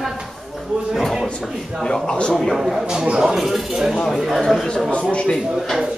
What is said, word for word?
Ja, ach so, ja. So stehen.